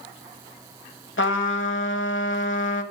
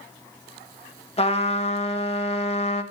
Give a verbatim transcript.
Uh...